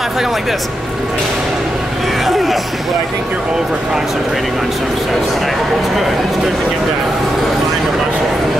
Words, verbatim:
I feel like I'm like this. Well, I think you're over concentrating on some sets, but I, it's good. It's good to get that mind or muscle.